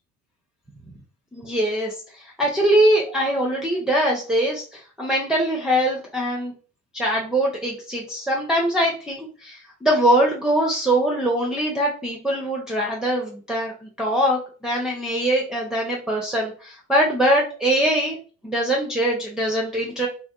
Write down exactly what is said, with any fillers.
Yes, actually, I already does this. A mental health and chatbot exists. Sometimes I think the world goes so lonely that people would rather than talk than an A I uh, than a person. But but A I doesn't judge, doesn't interrupt.